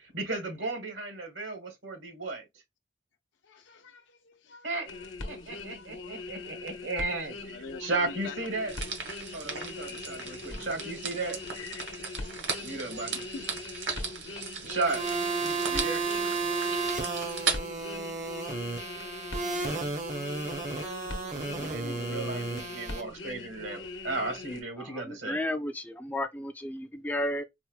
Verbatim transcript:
Because the going behind the veil was for the what? Shock, you see that? Hold on, let me talk to Shock real quick. Shock, you see that? Mute up, buddy. Shock, you there? Oh, I see you there. What you got to say? I'm with you. I'm walking with you. You can be alright.